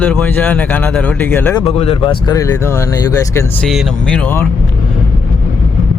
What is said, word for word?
પહોંચ્યા અને કાનાદાર ઉઠી ગયા, એટલે કે બગોદર પાસ કરી લીધો. અને you guys can see in a mirror